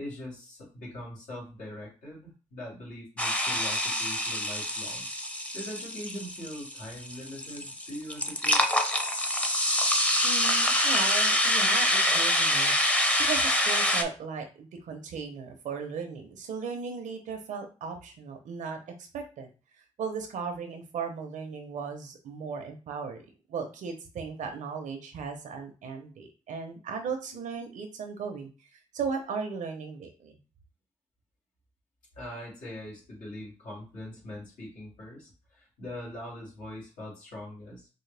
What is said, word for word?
They just become self directed. That belief makes curiosity feel lifelong. Did education feel time limited to you as a kid? Mm, well, yeah, it did. Because the school felt like the container for learning, so learning later felt optional, not expected. While discovering informal learning was more empowering. Well, kids think that knowledge has an end date, and adults learn it's ongoing. So, what are you learning lately? I'd say I used to believe confidence meant speaking first. The loudest voice felt strongest.